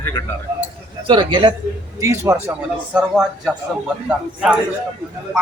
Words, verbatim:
हे घडणार आहे. सर, गेल्या तीस वर्षामध्ये सर्वात जास्त मतदान